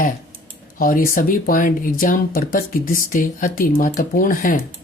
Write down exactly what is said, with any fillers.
है और ये सभी पॉइंट एग्जाम पर्पस की दृष्टि से अति महत्वपूर्ण हैं।